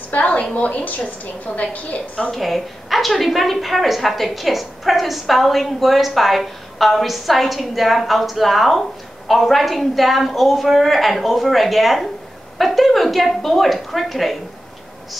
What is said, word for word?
spelling more interesting for their kids? Okay, actually many parents have their kids practice spelling words by uh, reciting them out loud or writing them over and over again, but they will get bored quickly.